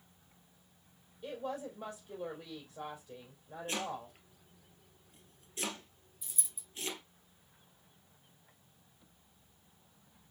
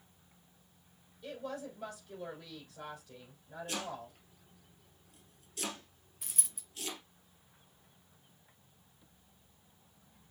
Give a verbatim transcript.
It wasn't muscularly exhausting, not at all.